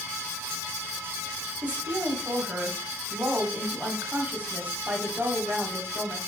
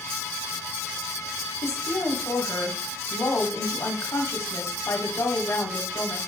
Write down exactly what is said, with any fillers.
His feeling for her, lulled into unconsciousness by the dull round of stomach,